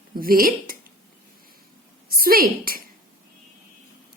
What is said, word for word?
with sweet.